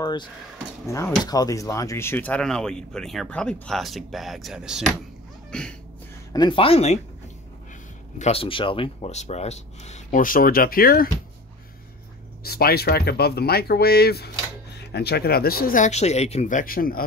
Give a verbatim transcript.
And I always call these laundry chutes. I don't know what you'd put in here. Probably plastic bags, I'd assume. And then finally, custom shelving. What a surprise. More storage up here. Spice rack above the microwave. And check it out. This is actually a convection oven.